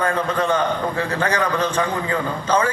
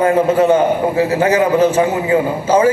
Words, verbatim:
बद्दल नगराबद्दल सांगून घेऊ ना तावळे